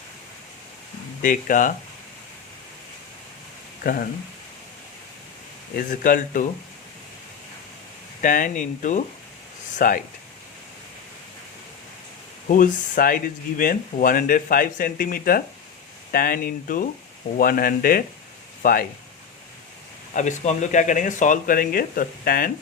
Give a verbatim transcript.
डेका घन is equal to tan into side, whose side is given one hundred five centimeter, tan into one hundred five. अब इसको हम लोग क्या करेंगे, सॉल्व करेंगे. तो tan